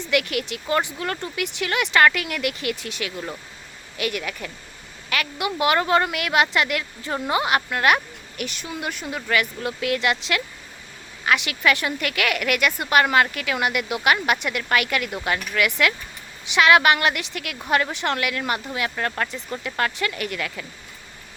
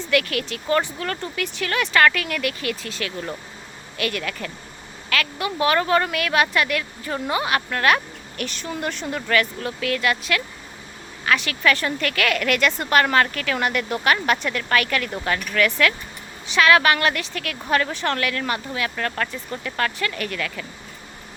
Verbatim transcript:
দেখিয়েছি, কোর্সগুলো two piece ছিল, স্টার্টিংয়ে দেখিয়েছি সেগুলো। এই যে দেখেন একদম বড় বড় মেয়ে বাচ্চাদের জন্য আপনারা এই সুন্দর সুন্দর ড্রেসগুলো পেয়ে যাচ্ছেন আশিক ফ্যাশন থেকে। রেজা সুপার মার্কেটে ওনাদের দোকান, বাচ্চাদের পাইকারি দোকান ড্রেসের। সারা বাংলাদেশ থেকে ঘরে বসে অনলাইনের মাধ্যমে আপনারা পারচেস করতে পারছেন। এই যে দেখেন